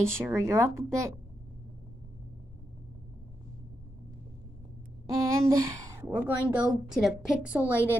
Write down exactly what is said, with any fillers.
Make sure you're up a bit. And we're going to go to the pixelated